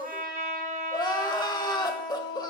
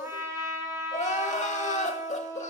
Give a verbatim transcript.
(no speech)